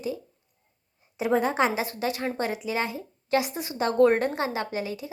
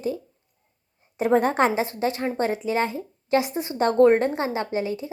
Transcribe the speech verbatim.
तर बघा कांदासुद्धा छान परतलेला आहे, जास्तसुद्धा गोल्डन कांदा आपल्याला इथे